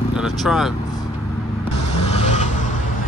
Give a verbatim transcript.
and a Triumph.